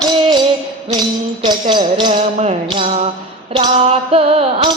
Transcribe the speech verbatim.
हे वेंकटरमणा राख